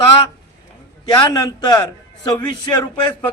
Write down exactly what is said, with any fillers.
भत्ता, त्यानंतर सव्वीसशे रुपये फक्त